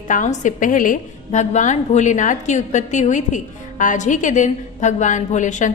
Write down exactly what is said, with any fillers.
देवताओं से पहले भगवान भोलेनाथ की उत्पत्ति हुई थी। आज ही के दिन भगवान भोले शंकर